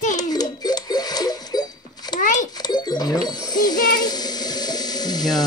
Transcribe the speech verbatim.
Damn. Right? Yep. See, Daddy? Yeah.